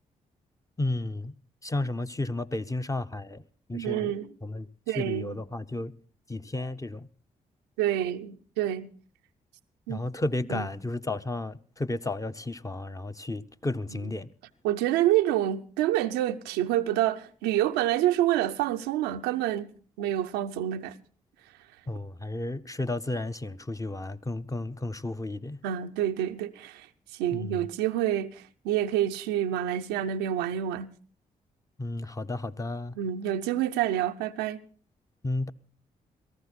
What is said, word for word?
嗯，像什么去什么北京、上海，平时嗯，我们去旅游对的话，就几天这种，对对，然后特别赶，就是早上特别早要起床，然后去各种景点。我觉得那种根本就体会不到，旅游本来就是为了放松嘛，根本没有放松的感觉。哦，还是睡到自然醒，出去玩更更更舒服一点。嗯，对对对，行，有嗯机会你也可以去马来西亚那边玩一玩。嗯，好的好的，嗯，有机会再聊，拜拜。嗯。